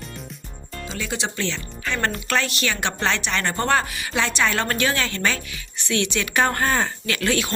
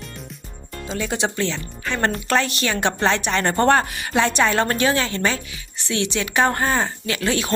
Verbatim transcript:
ตัวเลขก็จะเปลี่ยนให้มันใกล้เคียงกับรายจ่ายหน่อยเพราะว่ารายจ่ายเรามันเยอะไงเห็นไหมสี่เจ็ดเก้าห้าเนี่ยเหลืออีก